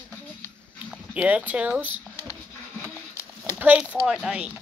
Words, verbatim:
Yeah, Tails. And play Fortnite.